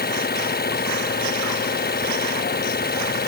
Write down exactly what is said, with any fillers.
(no speech)